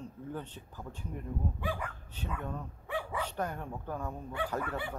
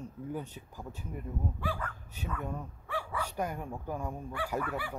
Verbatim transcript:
일 년씩 밥을 챙겨주고 심지어는 식당에서 먹다 남은 뭐 갈비라도